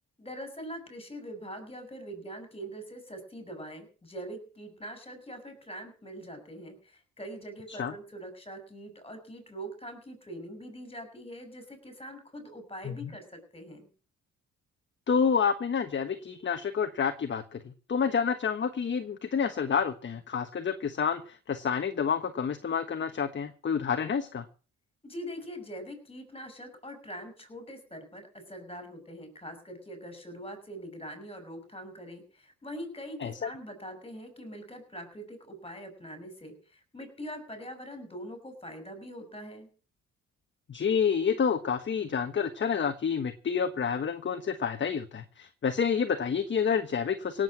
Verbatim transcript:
दरअसल ना कृषि विभाग या फिर विज्ञान केंद्र से सस्ती दवाएं, जैविक कीटनाशक या फिर ट्रैम्प मिल जाते हैं। कई जगह अच्छा। फसल सुरक्षा कीट और कीट रोकथाम की ट्रेनिंग भी दी जाती है, जिससे किसान खुद उपाय भी कर सकते हैं। तो आपने ना जैविक कीटनाशक और ट्रैप की बात करी, तो मैं जानना चाहूंगा कि ये कितने असरदार होते हैं, खासकर जब किसान रासायनिक दवाओं का कम इस्तेमाल करना चाहते हैं। कोई उदाहरण है इसका? जी देखिए, जैविक कीटनाशक और ट्रैम्प छोटे स्तर पर असरदार होते हैं, खास करके अगर शुरुआत से निगरानी और रोकथाम करें। वहीं कई ऐसा किसान बताते हैं कि मिलकर प्राकृतिक उपाय अपनाने से मिट्टी और पर्यावरण दोनों को फायदा भी होता है। जी, ये तो काफी जानकर अच्छा लगा कि मिट्टी और पर्यावरण को उनसे फायदा ही होता है। वैसे ये बताइए कि अगर जैविक फसल